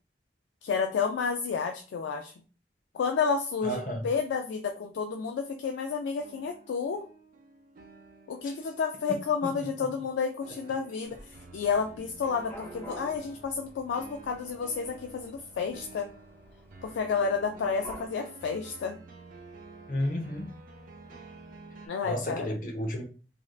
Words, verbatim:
que era até uma asiática, eu acho. Quando ela surge Aham. pé da vida com todo mundo, eu fiquei, mais amiga, quem é tu? O que que tu tá reclamando de todo mundo aí curtindo a vida? E ela pistolada, porque, ai, a gente passando por maus bocados e vocês aqui fazendo festa. Porque a galera da praia só fazia festa. Uhum. Não, Nossa, essa. aquele epi- último.